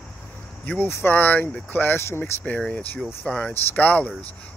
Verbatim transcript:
You will find the classroom experience. You'll find scholars